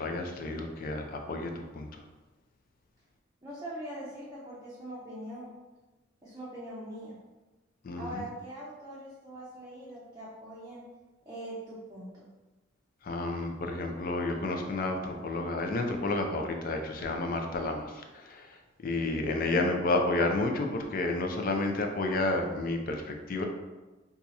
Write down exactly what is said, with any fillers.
hayas leído que apoye tu punto. No sabría decirte porque es una opinión, es una opinión mía. Ahora, Mm. ¿qué autores tú has leído que apoyen eh, tu punto? Am, por ejemplo, yo conozco una antropóloga, es mi antropóloga favorita, de hecho, se llama Marta Lamas. Y en ella me puedo apoyar mucho porque no solamente apoya mi perspectiva,